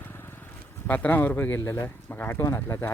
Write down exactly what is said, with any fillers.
पात्रांवर रुपये गेलेलं आहे म्हाका आठवण आतला